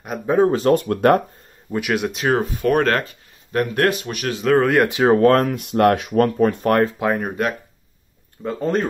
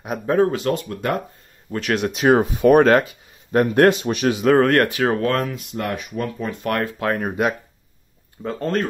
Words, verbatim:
had better results with that, which is a tier four deck, than this, which is literally a tier one slash one point five Pioneer deck. But only